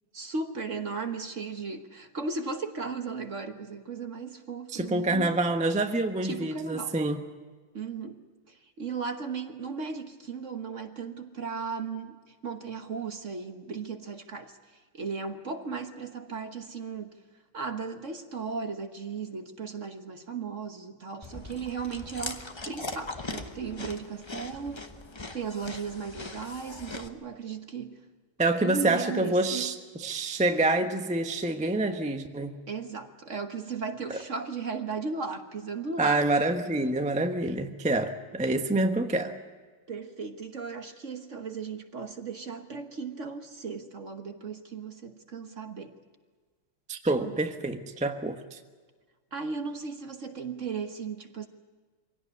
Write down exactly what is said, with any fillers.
super enormes, cheios de. Como se fossem carros alegóricos, é a coisa mais fofa do Tipo um mundo. carnaval, né? Eu já vi alguns Tipo vídeos carnaval. assim. Uhum. E lá também, no Magic Kingdom, não é tanto pra hum, montanha-russa e brinquedos radicais. Ele é um pouco mais pra essa parte, assim, ah, da, da história, da Disney, dos personagens mais famosos e tal. Só que ele realmente é o principal, né? Tem o Grande Castelo, tem as lojinhas mais legais, então eu acredito que É o que você um dia acha que eu vou desse. ch- chegar e dizer, cheguei na Disney. Exato, é o que você vai ter o choque de realidade lá, pisando lá. Ai, maravilha, maravilha. Quero. É esse mesmo que eu quero. Perfeito. Então eu acho que esse talvez a gente possa deixar para quinta ou sexta, logo depois que você descansar bem. Show, perfeito, de acordo. Aí eu não sei se você tem interesse em, tipo